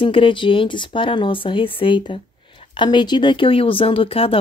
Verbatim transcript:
ingredientes para a nossa receita. À medida que eu ia usando cada